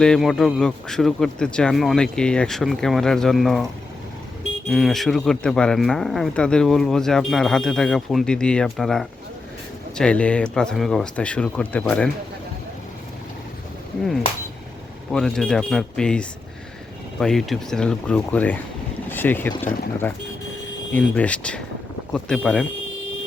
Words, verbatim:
এই motor blog শুরু করতে চান, অনেকেই অ্যাকশন ক্যামেরার জন্য শুরু করতে পারেন না। আমি তাদের বলবো যে আপনার হাতে থাকা ফোনটি দিয়ে আপনারা চাইলে প্রাথমিক অবস্থায় শুরু করতে পারেন। পরে যদি আপনার পেজ বা ইউটিউব চ্যানেল গ্রো করে সেই ক্ষেত্রে আপনারা ইনভেস্ট করতে পারেন।